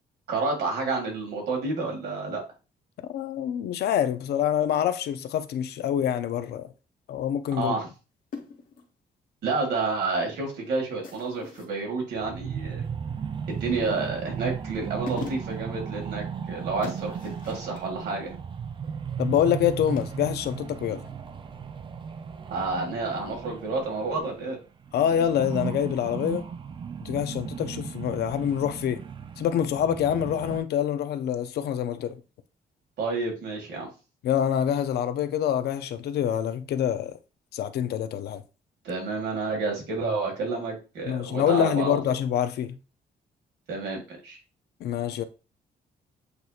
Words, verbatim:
قرأت حاجة عن الموضوع دي ده ولا لا؟ آه، مش عارف بصراحة، أنا ما أعرفش، ثقافتي مش قوي يعني بره. هو ممكن جوه. اه، لا ده شفت كده شوية مناظر في بيروت يعني. الدنيا هناك للأمانة لطيفة جامد، لأنك لو عايز تروح تتفسح ولا حاجة. طب بقول لك إيه يا توماس، جهز شنطتك ويلا. هن- هنخرج دلوقتي مع بعض ولا إيه؟ أه يلا يلا، أنا جاي بالعربية. تجهز شنطتك، شوف حابب نروح فين، سيبك من صحابك يا عم، نروح أنا وأنت، يلا نروح السخنة زي ما قلت لك. طيب ماشي يا عم. يلا أنا هجهز العربية كده وهجهز شنطتي، وهلاقيك كده ساعتين تلاتة ولا حاجة. تمام، أنا هجهز كده وأكلمك آه، ماشي، أنا هقول وتعالى لأهلي بقى على برضه طول. عشان يبقوا عارفين. تمام ماشي. ماشي.